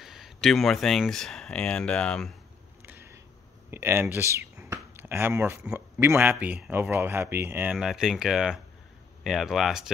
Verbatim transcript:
do more things and um, and just have more, be more happy, overall happy. And I think, uh, yeah, the last